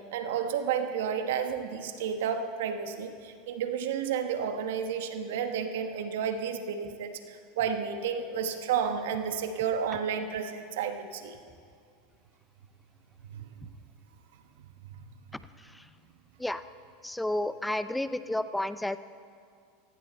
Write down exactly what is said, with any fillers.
And also by prioritizing this data privacy, individuals and the organization where they can enjoy these benefits while maintaining a strong and the secure online presence, I would say. Yeah, so I agree with your points as